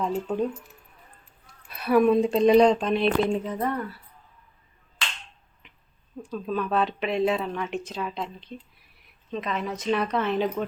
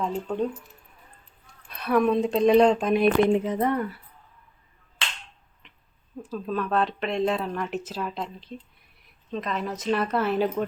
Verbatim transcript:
ఇప్పుడు ముందు పిల్లల పని అయిపోయింది కదా, ఇంకా మా వారు ఇప్పుడు వెళ్ళారన్నమాట ఇచ్చి రావటానికి. ఇంకా ఆయన వచ్చినాక ఆయనకు కూడా